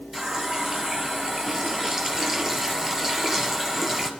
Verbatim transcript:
(no speech)